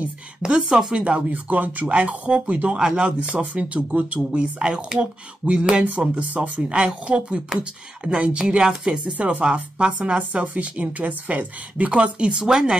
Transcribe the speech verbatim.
This suffering that we've gone through, I hope we don't allow the suffering to go to waste. I hope we learn from the suffering. I hope we put Nigeria first instead of our personal selfish interests first, because it's when